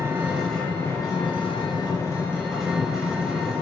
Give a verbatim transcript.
(no speech)